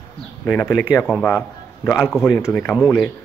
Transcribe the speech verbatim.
Ndio inapelekea kwamba ndio alcohol inatumika mule